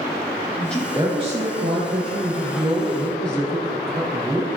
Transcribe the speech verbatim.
Did you ever see a fly catcher with a drill represented a cut wood?